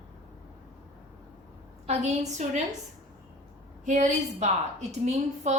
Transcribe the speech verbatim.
Again students, here is bar. It means first